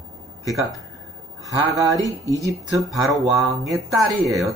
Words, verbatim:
그러니까 하갈이 이집트 바로 왕의 딸이에요.